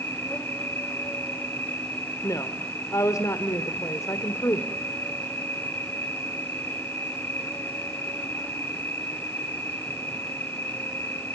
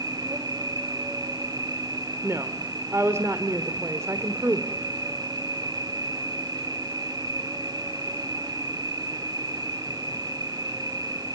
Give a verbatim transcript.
No, I was not near the place. I can prove it.